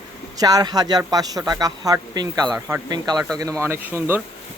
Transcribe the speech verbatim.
চার হাজার পাঁচশো টাকা hot pink colour. Hot pink কালারটাও কিন্তু অনেক সুন্দর,